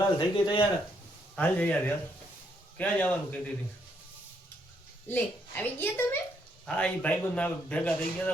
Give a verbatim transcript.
હાલ થઈ ગઈ તૈયાર હાલ જઈ આવ્યા ક્યાં જવાનું કહેતી હતી લે આવી ગયા તમે હા ઈ ભાઈબંધ ભેગા થઈ ગયા